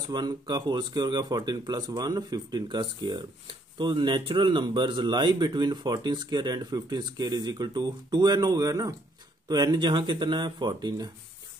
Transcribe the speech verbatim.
One का whole square हो गया फोर्टीन प्लस वन फिफ्टीन का स्क्वायर। तो natural numbers lie between fourteen square and fifteen square is equal to to N हो गया ना। तो एन जहां कितना है फोर्टीन है।